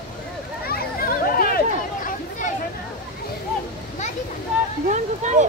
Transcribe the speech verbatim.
Bukan bukan.